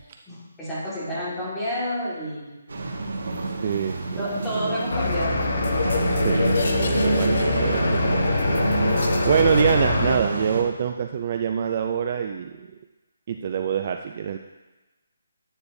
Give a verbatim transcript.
Esas cositas han cambiado y Sí, lo todos hemos cambiado. sí, igual. Bueno, Diana, nada, yo tengo que hacer una llamada ahora y, y te debo dejar si quieres